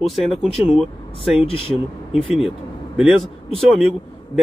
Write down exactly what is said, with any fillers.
ou se ainda continua sem o destino infinito. Beleza? Do seu amigo